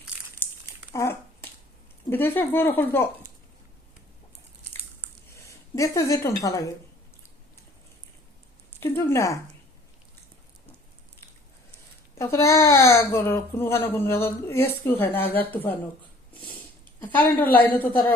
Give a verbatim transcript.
আর বিদেশের বড় হলো দেখতে যেরকম ভালো লাগে, কিন্তু না এতটা গরম কোনো খানো কোনো এস কেউ খায় না আগার তুফানুক কারেন্টের লাইনে তো তারা